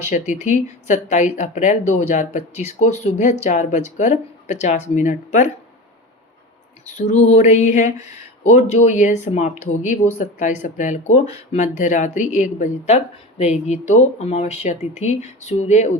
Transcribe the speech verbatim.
तिथि सत्ताईस अप्रैल दो हज़ार पच्चीस को सुबह चार बजकर पचास मिनट पर शुरू हो रही है और जो यह समाप्त होगी वो सत्ताईस अप्रैल को मध्य रात्रि एक बजे तक रहेगी। तो अमावस्या तिथि सूर्य